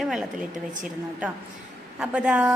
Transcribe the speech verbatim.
വെള്ളത്തിലിട്ട് വെച്ചിരുന്നു കേട്ടോ. അപ്പോൾ ഇതാ